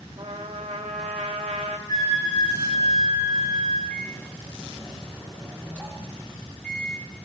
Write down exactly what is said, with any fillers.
(no speech)